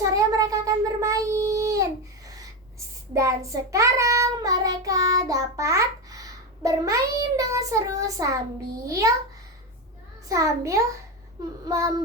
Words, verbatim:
sore mereka akan bermain. Dan sekarang mereka dapat bermain dengan seru sambil sambil mem